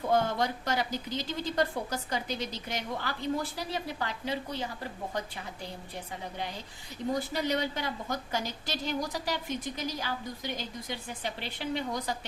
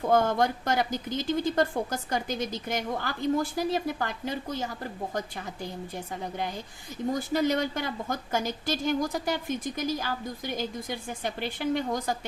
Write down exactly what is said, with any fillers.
Work पर, अपनी creativity पर फोकस करते हुए दिख रहे हो। आप इमोशनली अपने पार्टनर को यहाँ पर बहुत चाहते हैं, मुझे ऐसा लग रहा है। इमोशनल लेवल पर आप बहुत कनेक्टेड हैं। हो सकता है फिजिकली आप दूसरे एक दूसरे से सेपरेशन में हो सकते हैं,